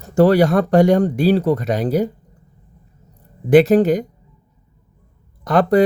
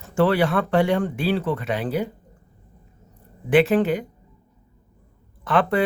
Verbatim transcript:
तो यहाँ पहले हम दीन को घटाएंगे, देखेंगे आप